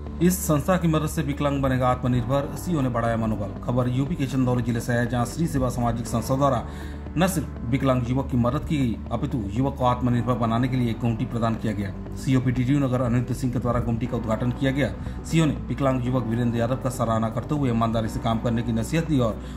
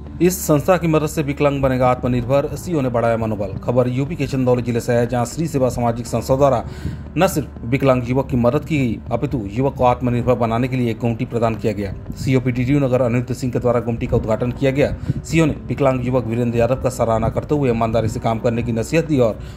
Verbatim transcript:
इस संस्था की मदद से विकलांग बनेगा आत्मनिर्भर, सीओ ने बढ़ाया मनोबल। खबर यूपी के चंदौली जिले से है, जहां श्री सेवा सामाजिक संस्था द्वारा न सिर्फ विकलांग युवक की मदद की गई, अपितु युवक को आत्मनिर्भर बनाने के लिए एक गुमटी प्रदान किया गया। सीओ पीटीटीयू नगर अनिरुद्ध सिंह के द्वारा गुमटी का उद्घाटन किया गया। सीओ ने विकलांग युवक वीरेंद्र यादव का सराहना करते हुए ईमानदारी से काम करने की नसीहत दी और